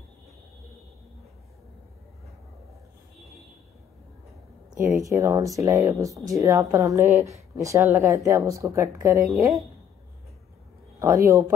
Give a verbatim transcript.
ये देखिए राउंड सिलाई, अब उस जहाँ पर हमने निशान लगाए थे अब उसको कट करेंगे और ये ऊपर